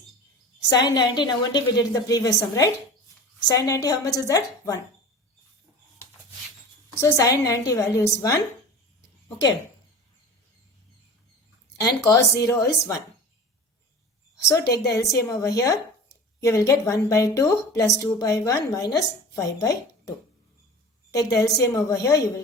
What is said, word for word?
Sine ninety, now only we did in the previous sum, right? Sine ninety, how much is that? one. So sine ninety value is one. Okay. And cos zero is one. So take the L C M over here. You will get one by two plus two by one minus five by two. Take the L C M over here. You will